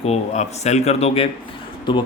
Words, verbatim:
को आप सेल कर दोगे तो वो